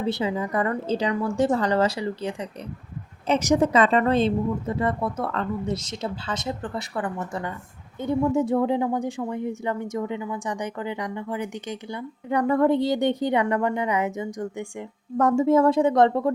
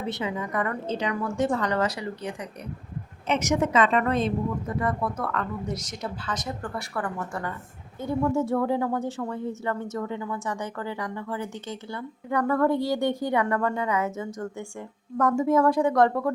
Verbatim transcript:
বিষয় না, কারণ এটার মধ্যে ভালোবাসা লুকিয়ে থাকে। একসাথে কাটানো এই মুহূর্তটা কত আনন্দের সেটা ভাষায় প্রকাশ করার মতো না। এর মধ্যে জোহরের নামাজের সময় হয়েছিল। আমি জোহরের নামাজ আদায় করে রান্নাঘরের দিকে গেলাম। রান্নাঘরে গিয়ে দেখি রান্নাবান্নার আয়োজন চলতেছে। বান্ধবী আমার সাথে গল্প করতে